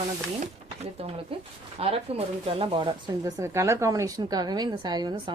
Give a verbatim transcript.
Green with உங்களுக்கு அரக்கு maroon கலர்ல border. So இந்த கலர் காம்பினேஷனுக்காகவே இந்த சாரீ வந்து